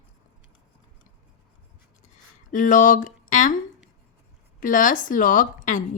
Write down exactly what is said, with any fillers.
log m plus log n